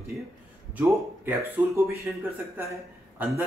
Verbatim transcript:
होती है जो कैप्सूल को भी श्रिंक कर सकता है, अंदर